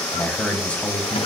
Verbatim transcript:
And I heard his holy